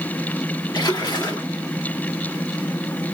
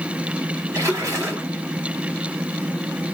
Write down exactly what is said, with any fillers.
(no speech)